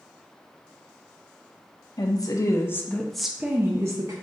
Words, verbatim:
Hence it is that Spain is the